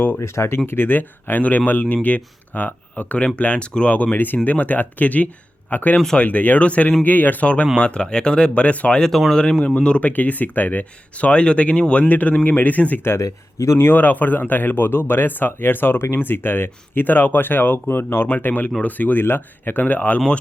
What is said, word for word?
Starting kit ಇದೆ. ಐನೂರು M L ನಿಮಗೆ ಅಕ್ವೇರಿಯಂ ಪ್ಲಾಂಟ್ಸ್ ಗ್ರೋ ಆಗೋ ಮೆಡಿಸಿನ್ ಇದೆ. ಮತ್ತು ಹತ್ತು ಕೆ ಜಿ ಅಕ್ವೇರಿಯಂ ಸಾಯಿಲ್ ಇದೆ. ಎರಡೂ ಸೇರಿ ನಿಮಗೆ ಎರಡು ಸಾವಿರ ರೂಪಾಯಿ ಮಾತ್ರ. ಯಾಕಂದರೆ ಬರೀ ಸಾಯಿಲೇ ತೊಗೊಂಡೋದ್ರೆ ನಿಮಗೆ ಮುನ್ನೂರು ರೂಪಾಯಿ ಕೆ ಜಿ ಸಿಗ್ತಾ ಇದೆ. ಸಾಯಿಲ್ ಜೊತೆಗೆ ನೀವು ಒಂದು ಲೀಟ್ರ್ ನಿಮಗೆ ಮೆಡಿಸಿನ್ ಸಿಗ್ತಾ ಇದೆ. ಇದು ನ್ಯೂ ಇಯರ್ ಆಫರ್ಸ್ ಅಂತ ಹೇಳ್ಬೋದು. ಬರೀ ಸ ಎರಡು ಸಾವಿರ ರೂಪಾಯಿಗೆ ನಿಮಗೆ ಸಿಗ್ತಾ ಇದೆ. ಈ ಥರ ಅವಕಾಶ ಯಾವಾಗ ನಾರ್ಮಲ್ ಟೈಮಲ್ಲಿ ನೋಡೋಕೆ ಸಿಗೋದಿಲ್ಲ. ಯಾಕಂದರೆ ಆಲ್ಮೋಸ್ಟ್